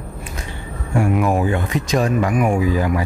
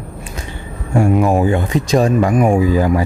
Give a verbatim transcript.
ngồi ở phía trên bảng ngồi mà